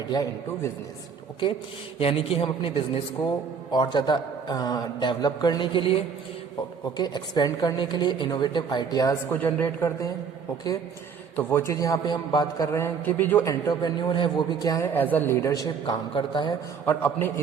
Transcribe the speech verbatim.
Idea into business. Okay, यानी कि हम अपने बिजनेस को और ज़्यादा डेवलप करने के लिए, ओके, एक्सपेंड करने के लिए इनोवेटिव आइडियाज़ को जनरेट करते हैं। ओके, तो वो चीज़ यहाँ पे हम बात कर रहे हैं कि भी जो एंटरप्रेन्योर है वो भी क्या है, एज अ लीडरशिप काम करता है और अपने